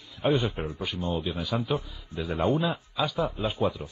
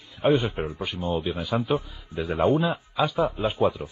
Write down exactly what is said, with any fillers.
Ahí os espero el próximo Viernes Santo, desde la una hasta las cuatro.